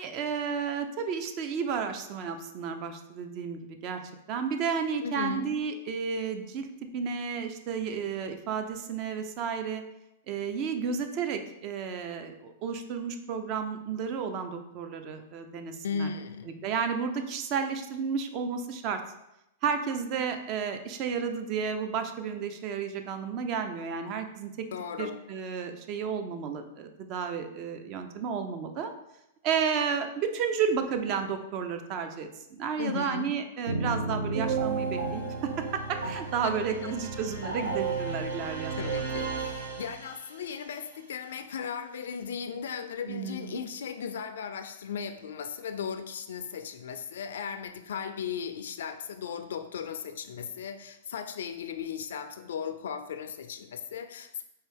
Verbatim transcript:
Eee, tabii, işte, iyi bir araştırma yapsınlar başta dediğim gibi gerçekten. Bir de, hani, Hı kendi, hı. eee, cilt tipine, işte, eee, ifadesine vs. eee, yi gözeterek, eee, o oluşturulmuş programları olan doktorları, ııı, denesinler Hımm. kesinlikle. Yani, burada kişiselleştirilmiş olması şart. Herkeste, eee, işe yaradı diye bu başka birinde işe yarayacak anlamına gelmiyor. Yani, herkesin tek tip bir, Doğru. eee, şeyi olmamalı, ııı, tedavi, eee, yöntemi olmamalı. Eee, bütüncül bakabilen doktorları tercih etsinler Hı ya da, hı. hani, eee, biraz daha, böyle, yaşlanmayı bekleyip daha, böyle, kalıcı çözümlere gidebilirler ilerleyen Tabii ki. dönemlerde. Yani, aslında yeni bir estetik denemeye karar verildiğinde Hı önerebileceğin hı. ilk şey güzel bir araştırma yapılması ve doğru kişinin seçilmesi. Eğer medikal bir işlemse doğru doktorun seçilmesi, saçla ilgili bir işlemse doğru kuaförün seçilmesi.